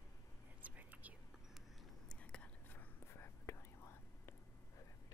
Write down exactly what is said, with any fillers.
It's pretty cute. I got it from Forever twenty-one. Forever